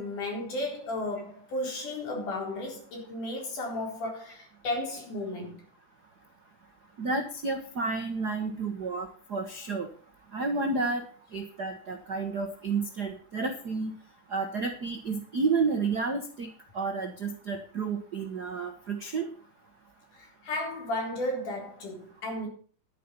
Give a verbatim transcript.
meant it uh, pushing uh, boundaries. It made some of a tense moment. That's a fine line to walk for sure. I wonder if that uh, kind of instant therapy uh, therapy is even realistic or uh, just a trope in uh, friction. Have wondered that too. I mean,